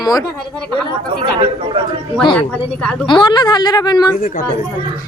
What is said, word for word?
मोरला झाले रे पण मग